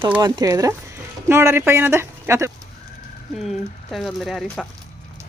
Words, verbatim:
ತಗೋ ಅಂತ ಹೇಳಿದ್ರೆ ನೋಡರಿಪ್ಪ ಏನದ ಅದು ಹ್ಞೂ ತಗೋದ್ರಿ ಅರಿಫ